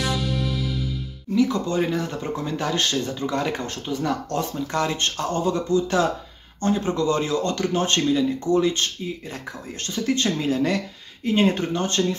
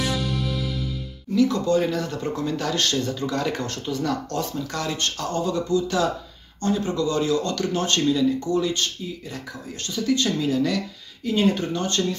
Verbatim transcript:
Niko bolje ne zna da prokomentariše za drugare kao što to zna Osman Karić, a ovoga puta on je progovorio o trudnoći Miljane Kulić i rekao je: što se tiče Miljane i njene trudnoće,